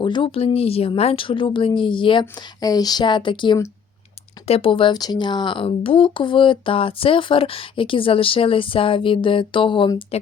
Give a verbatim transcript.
улюблені, є менш улюблені, є ще такі типу вивчення букв та цифр, які залишилися від того, як